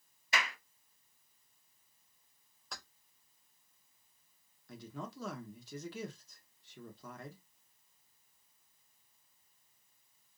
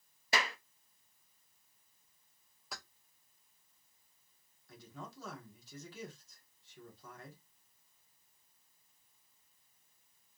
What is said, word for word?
I did not learn. It is a gift, she replied.